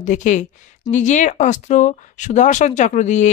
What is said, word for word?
দেখে নিজের অস্ত্র সুদর্শন চক্র দিয়ে